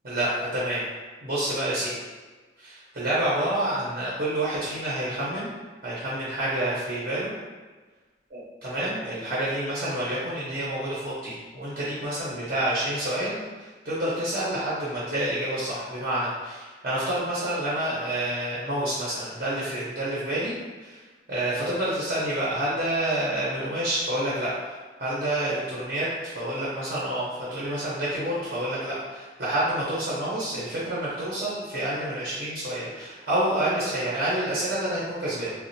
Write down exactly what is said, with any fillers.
لأ تمام، بُص بقى يا سيدي، اللعبة عبارة عن كل واحد فينا هيخمّن، هيخمّن حاجة في باله تمام، الحاجة دي مثلًا وليكن إن هي موجودة في أوضتي، وأنت ليك مثلًا بتاع عشرين سؤال تفضل تسأل لحد ما تلاقي الإجابة الصح، بمعنى هنفترض مثلًا إن أنا آآ mouse مثلًا ده اللي في ده اللي في بالي، آآ فتفضل تسألني بقى هل ده من القماش؟ فاقول لك لأ، هل ده إلكترونيات؟ فاقول لك مثلًا آه، فتقول لي مثلًا ده كيبورد؟ فاقول لك لأ، لحد ما توصل mouse الفكرة إنك توصل في أقل من عشرين سؤال، أو أقل س يعني أقل الأسئلة ده اللي هيكون كسبان.